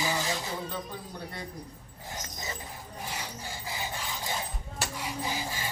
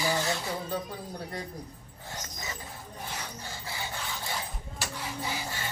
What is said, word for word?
Agar tuh pun mereka itu.